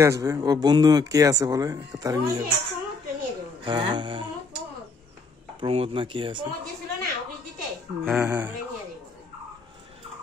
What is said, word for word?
আসবে ও বন্ধু কে আছে বলে তার নিয়ে যাবে। হ্যাঁ হ্যাঁ প্রমোদ না কি আছে। হ্যাঁ হ্যাঁ